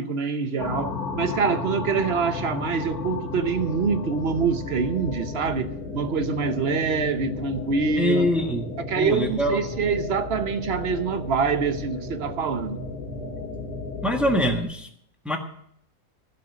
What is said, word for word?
né, em geral. Mas, cara, quando eu quero relaxar mais, eu curto também muito uma música indie, sabe? Uma coisa mais leve, tranquila. Hum, Só que aí pô, eu legal. não sei se é exatamente a mesma vibe, assim, do que você tá falando. Mais ou menos. Mas